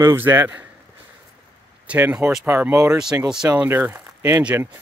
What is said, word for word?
moves that ten horsepower motor, single cylinder engine.